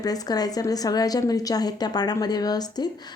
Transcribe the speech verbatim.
press करायचं आहे, म्हणजे सगळ्या ज्या मिरच्या आहेत त्या पाण्यामध्ये व्यवस्थित